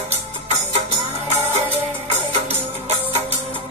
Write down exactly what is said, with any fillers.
(no speech)